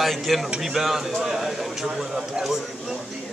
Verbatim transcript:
Getting a rebound and dribbling up the court.